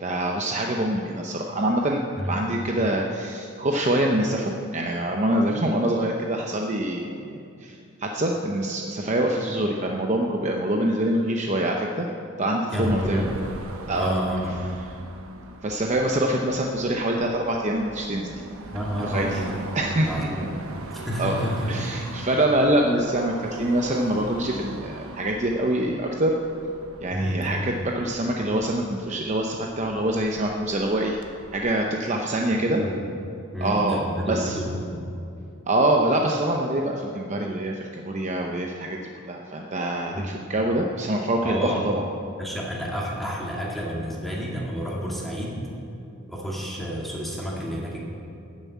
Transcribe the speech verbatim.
ده بُص حاجة بوم كده الصراحة، أنا عامةً بيبقى عندي كده خوف شوية من المسافة، يعني وأنا زي وأنا صغير كده حصل لي حادثة إن الس سفاية وقفت في زوري، فالموضوع م بيبقى الموضوع بالنسبة لي مخيف شوية عارف أنت؟ بيبقى عندي يا trauma نهار زي ما أبيض! آه، آه. فالسفاية مثلًا وقفت مثلًا في زوري حوالي تلات، أربع أيام ما رضيتش تنزل، يا نهار متخيل؟ أبيض! آه. آه، فأنا مقلّق من السمك، فتلاقيني مثلًا ما باكلش في ال الحاجات ديّة أوي أكتر، يعني حاجات باكل السمك اللي هو سمك ما فيهوش اللي هو السفاح بتاعه اللي هو زي سمك موسى، اللي هو إيه، حاجة تطلع في ثانية كده إمم، إمم، ن آه، بس. ندوقته. آه، لأ بس طبعًا أنا ليّا بقى في الجمبري وليّا في الكابوريا وليّا في الحاجات دي كلّها، فأنت ليك في الجو ده؟ سمك فواكه البحر آه، طبعًا. باشا أنا أح أحلى أكلة بالنسبة لي لمّا باروح بورسعيد، باخش سوق السمك اللي هناك